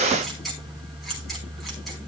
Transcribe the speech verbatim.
(no speech)